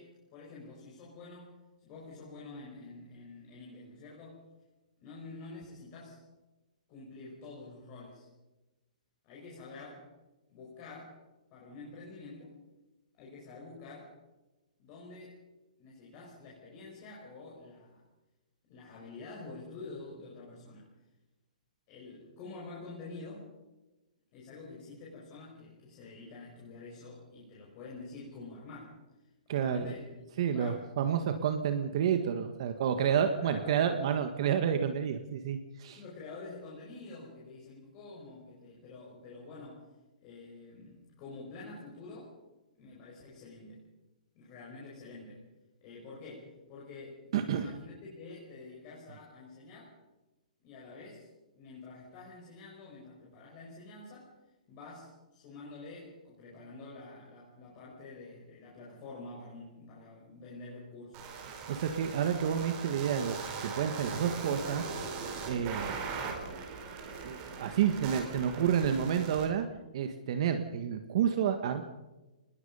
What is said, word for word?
Por ejemplo, si sos bueno, supongo que sos bueno en, en, en, en inglés, ¿no es cierto? No, no necesitas cumplir todos los roles. Hay que saber buscar para un emprendimiento, hay que saber buscar dónde necesitas la experiencia o la, las habilidades o el estudio de, de otra persona. El cómo armar contenido es algo que existe personas que, que se dedican a estudiar eso y te lo pueden decir cómo armar. Claro, sí, bueno, los famosos content creators, o sea, como creador, bueno, creador, bueno, creadores de contenido, sí, sí. Los creadores de contenido que te dicen cómo, que te, pero, pero bueno, eh, como plan a futuro me parece excelente, realmente excelente. Eh, ¿Por qué? Porque imagínate que te dedicas a, a enseñar y a la vez, mientras estás enseñando, mientras preparas la enseñanza, vas sumándole o preparando la, la, la parte de, de la plataforma para, un, para vender el curso. O sea que ahora que vos me diste la idea de que pueden hacer las dos cosas, eh, así se me, se me ocurre en el momento ahora, es tener el curso A